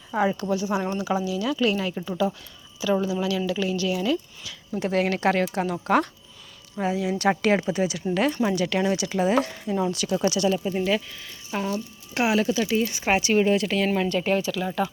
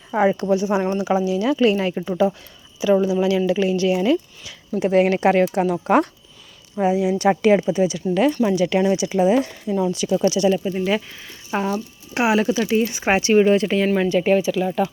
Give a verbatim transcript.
അഴുക്ക് പോലത്തെ സാധനങ്ങളൊന്നും കളഞ്ഞു കഴിഞ്ഞാൽ ക്ലീൻ ആയി കിട്ടും കേട്ടോ. അത്രേ ഉള്ളൂ നമ്മളെ ഞണ്ട് ക്ലീൻ ചെയ്യാൻ. നമുക്കത് എങ്ങനെ കറി വെക്കാൻ നോക്കാം. അതായത് ഞാൻ ചട്ടി അടുപ്പത്ത് വെച്ചിട്ടുണ്ട്. മൺചട്ടിയാണ് വെച്ചിട്ടുള്ളത്. നോൺ സ്റ്റിക്കൊക്കെ വെച്ചാൽ ചിലപ്പോൾ ഇതിൻ്റെ കാലൊക്കെ തട്ടി സ്ക്രാച്ച് വീഡിയോ വെച്ചിട്ട് ഞാൻ മൺചട്ടിയാണ് വെച്ചിട്ടുള്ളത് കേട്ടോ.